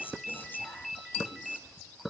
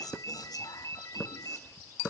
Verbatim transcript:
(no speech)